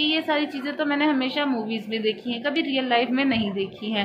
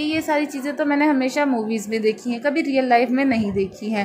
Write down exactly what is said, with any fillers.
ये सारी चीज़ें तो मैंने हमेशा मूवीज़ में देखी हैं, कभी रियल लाइफ में नहीं देखी हैं।